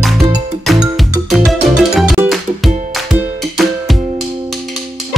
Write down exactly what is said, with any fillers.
(no speech)